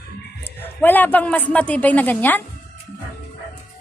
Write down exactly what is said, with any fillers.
Wala bang mas matibay na ganyan?